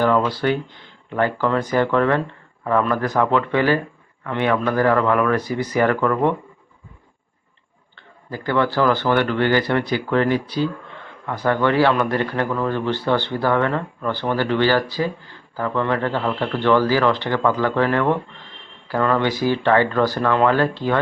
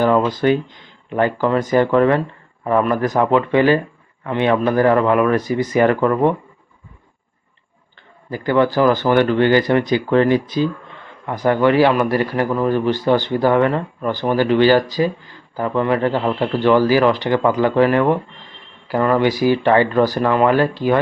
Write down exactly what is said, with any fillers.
অবশ্যই like comment share করবেন। আর আপনাদের সাপোর্ট পেলে আমি আপনাদের আরও ভালো ভালো রেসিপি শেয়ার করব। দেখতে পাচ্ছ রসের মধ্যে ডুবে গেছে, আমি চেক করে নিচ্ছি। আশা করি আপনাদের এখানে কোনো কিছু বুঝতে অসুবিধা হবে না। রসের মধ্যে ডুবে যাচ্ছে, তারপর আমি এটাকে হালকা একটু জল দিয়ে রসটাকে পাতলা করে নেব, কেননা বেশি টাইট রসে নামালে কী হয়